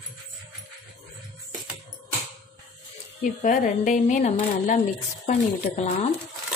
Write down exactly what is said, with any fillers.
இப்போ ரெண்டையுமே நம்ம நல்லா மிக்ஸ் பண்ணி விட்டுக்கலாம்.